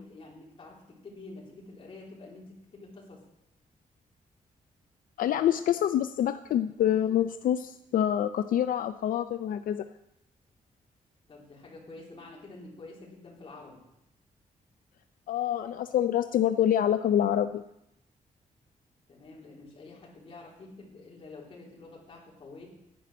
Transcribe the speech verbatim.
يعني تعرفي تكتبي نتيجة القراية تبقى إن أنتِ تكتبي قصص؟ لأ مش قصص، بس باكتب نصوص قصيرة أو خواطر وهكذا. طب دي حاجة كويسة، معنى كده إنِّك كويسة جدًا في العربي. آه، أنا أصلًا دراستي برضه ليها علاقة بالعربي. تمام، لإن مش أي حد بيعرف يكتب إلا لو كانت اللغة بتاعته قوية.